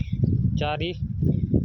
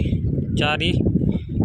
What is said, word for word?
चारी